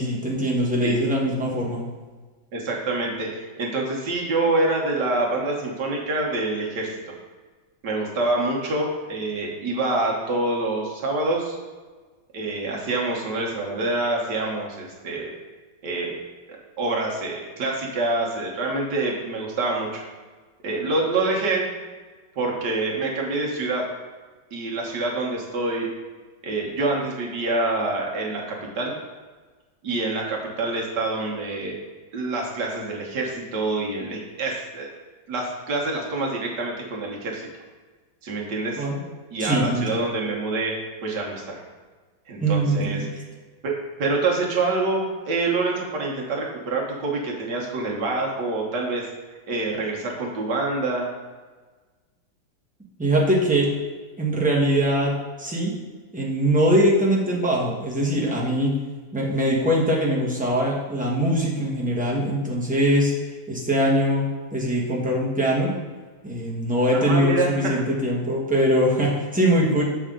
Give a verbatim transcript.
sí, te entiendo, se le dice de la misma forma. Exactamente. Entonces sí, yo era de la banda sinfónica del ejército. Me gustaba mucho, eh, iba todos los sábados, eh, hacíamos honores a la bandera, hacíamos este, eh, obras eh, clásicas, eh, realmente me gustaba mucho. Eh, lo, lo dejé porque me cambié de ciudad y la ciudad donde estoy, eh, yo antes vivía en la capital y en la capital está donde las clases del ejército y el, es, eh, las clases las tomas directamente con el ejército, ¿sí me entiendes? Ah, Y a la sí, ciudad donde me mudé, pues ya no está. mm, Entonces, pe- pero ¿tú has hecho algo, eh, Lorenzo, para intentar recuperar tu hobby que tenías con el bajo o tal vez eh, regresar con tu banda? fíjate que en realidad sí, eh, no directamente el bajo, es decir, a mí me, me di cuenta que me gustaba la música en general, entonces este año decidí comprar un piano, eh, no he Ah, tenido mira. suficiente tiempo, pero sí, muy cool.